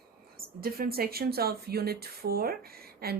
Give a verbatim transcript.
different sections of unit four and